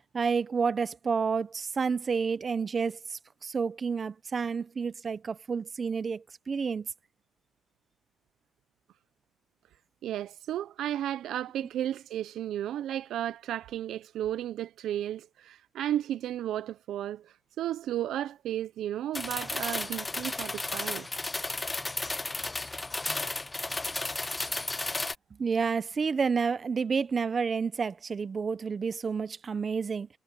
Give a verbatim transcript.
like water sports, sunset, and just soaking up sun feels like a full scenery experience. Yes, so I had a big hill station, you know, like uh, trekking, exploring the trails and hidden waterfalls. So slower paced, you know, but uh, deeply satisfying. Yeah, see, the ne- debate never ends actually. Both will be so much amazing.